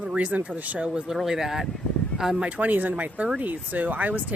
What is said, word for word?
The reason for the show was literally that um, my twenties and my thirties, so I was taking